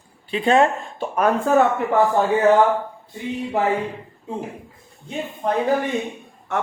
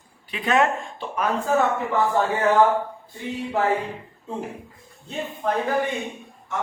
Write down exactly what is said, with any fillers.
ठीक है, तो आंसर आपके पास आ गया थ्री बाई टू। ये फाइनली